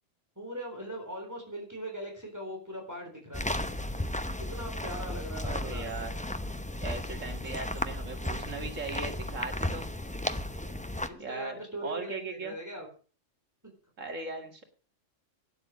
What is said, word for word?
पूरे मतलब almost milky वे Galaxy का वो पूरा पार्ट दिख रहा है। इतना प्यारा लग रहा है। अरे यार ऐसे टाइम पे यार तुम्हें हमें पूछना भी चाहिए, दिखाते तो यार। और क्या क्या क्या? अरे यार